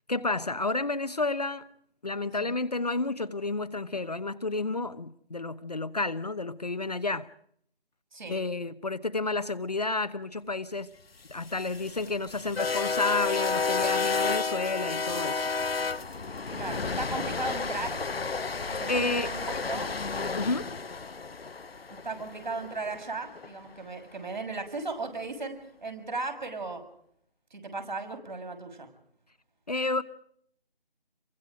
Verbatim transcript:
¿Qué pasa? Ahora en Venezuela, lamentablemente no hay mucho turismo extranjero, hay más turismo de, lo, de local, ¿no? De los que viven allá. Sí. Eh, por este tema de la seguridad, que muchos países hasta les dicen que no se hacen responsables de la seguridad en Venezuela y todo eso. Claro, está complicado entrar. Eh, uh-huh. Está complicado entrar allá, digamos, que me, que me den el acceso, o te dicen entrar, pero si te pasa algo es problema tuyo. Eh,